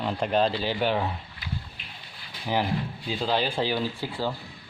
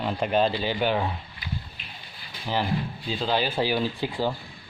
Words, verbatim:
ng taga-deliver. Ayan, dito tayo sa unit six, oh.